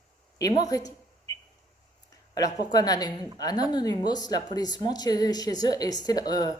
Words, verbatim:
Et Moretti. Alors pourquoi Anonymous? La police monte chez, chez eux et Steele euh,